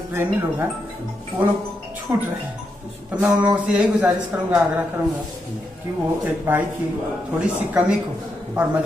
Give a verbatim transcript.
प्रेमी लोग हैं वो लोग छूट रहे हैं, तो मैं उन लोगों से यही गुजारिश करूंगा, आग्रह करूंगा कि वो एक भाई की थोड़ी सी कमी को और